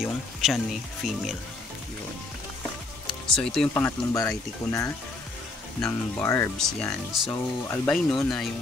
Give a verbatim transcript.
yung tiyan ni female. Yun. So ito yung pangatlong variety ko na ng barbs. Yan. So albino na yung